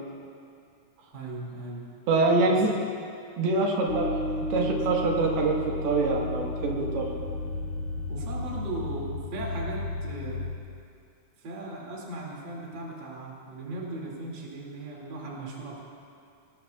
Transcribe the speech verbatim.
فيعني دي أشهر أشهر تلات حاجات في الطريق يعني لو بتحب الطبخ. وفيها برضو فيها حاجات آه، فيها اسمع ان فيها البتاع بتاع ليوناردو دافنشي دي اللي هي اللوحه المشهوره